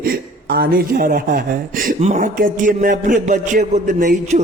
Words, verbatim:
आने जा रहा है। माँ कहती है मैं अपने बच्चे को तो नहीं छोड़